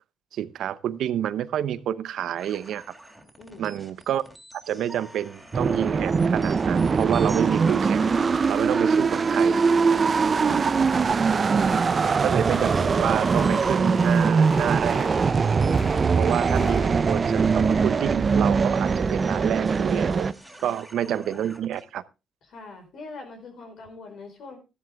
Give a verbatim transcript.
สินค้าพุดดิงมันไม่ค่อยมีคนขาย อย่างเงี้ยครับ มอือฮันึ ก็อาจจะไม่จำเป็นต้องยิง Ads ขนาดนั้น เพราะว่าเราไม่มีคู่แข่ง เราไม่ต้องไปสู้กับใคร ก็เลยไม่จำเป็นว่าต้องไปขึ้นหน้า หน้าแรก เพราะว่าถ้ามีคนเสิร์ชคำว่าพุดดิ้ง เราก็อาจจะเป็นร้านแรก อย่างเงี้ย ก็ไม่จำเป็นต้องยิง Ads ครับ ค่ะ นี่แหละมันคือความกังวลในช่วง